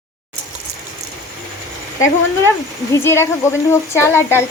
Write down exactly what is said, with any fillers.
দেখো বন্ধুরা, ভিজিয়ে রাখা গোবিন্দভোগ চাল আর ডাল